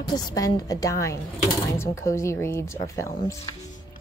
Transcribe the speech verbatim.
to spend a dime to find some cozy reads or films.